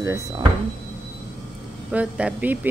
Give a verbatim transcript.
this on. But that beep